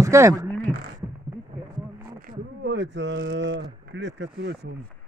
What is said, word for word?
Пускаем? Клетка тросит, он